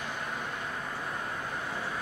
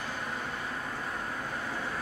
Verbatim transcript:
(no speech)